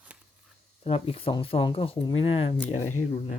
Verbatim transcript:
สำหรับอีกสองซองก็คงไม่น่ามีอะไรให้รุ้นนะ